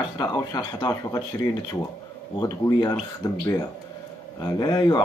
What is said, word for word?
عشرة أو شهر حداش وغتشري نتوى وغتقول لي غنخدم بها، لا